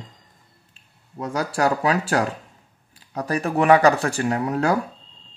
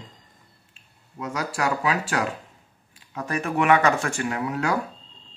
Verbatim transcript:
वजा चार पॉईंट चार. आता इथं गुणाकारचं चिन्ह आहे म्हणल्यावर